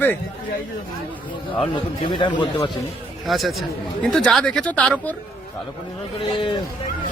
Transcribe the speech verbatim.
আর নতুন টিভিটা আমি বলতে পারছি না। আচ্ছা আচ্ছা, কিন্তু যা দেখেছো তার উপর তার উপর নির্ভর করে